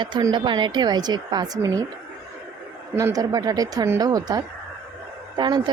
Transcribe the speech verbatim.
थंड पाण्यात ठेवायचे एक पाच मिनिट. नंतर बटाटे थंड होतात. त्यानंतर